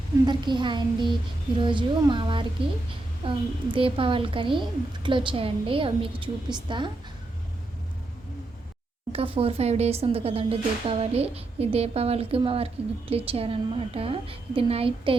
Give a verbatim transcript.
అందరికీ హాయ్ అండి. ఈరోజు మా వారికి దీపావళికని బుట్టలు వచ్చాయండి, అవి మీకు చూపిస్తా. ఇంకా ఫోర్ ఫైవ్ డేస్ ఉంది కదండి దీపావళి. ఈ దీపావళికి మా వారికి గిఫ్ట్లు ఇచ్చారనమాట. ఇది నైట్ టైం